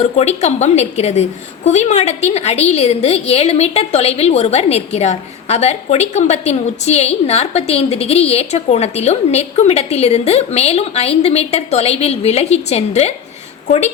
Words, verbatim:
ஒரு கொடிக்கம்பம் நிற்கிறது. குவிமாடத்தின் அடியிலிருந்து ஏழு மீட்டர் தொலைவில் ஒருவர் நிற்கிறார். அவர் கொடிக்கம்பத்தின் உச்சியை நாற்பத்தி ஐந்து டிகிரி ஏற்ற கோணத்திலும் நிற்கும் இடத்திலிருந்து மேலும் ஐந்து மீட்டர் தொலைவில் விலகி சென்று கொடி